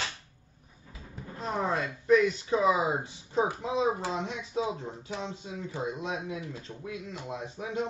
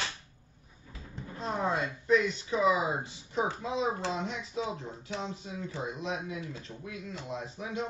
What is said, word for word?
Alright, base cards. Kirk Muller, Ron Hextall, Jordan Thompson, Kari Lehtinen, Mitchell Wheaton, Elias Lindholm.